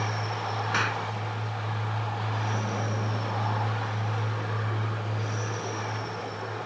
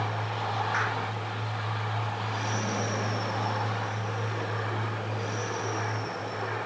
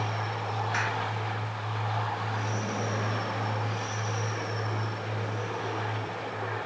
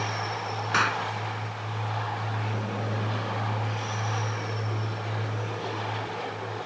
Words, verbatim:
(no speech)